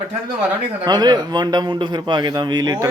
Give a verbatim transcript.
ਪੱਠਿਆਂ ਤੇ ਦੁਬਾਰਾ ਨਹੀਂ ਖਾਂਦਾ ਹਾਂ ਵੀਰੇ ਵੰਡਾ ਮੁੰਡ ਫਿਰ ਪਾ ਕੇ ਤਾਂ ਵੀਹ ਲੀਟਰ